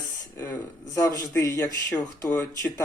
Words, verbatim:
Завжди, якщо хто читає